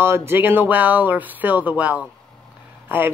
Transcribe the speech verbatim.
I'll dig in the well or fill the well. I have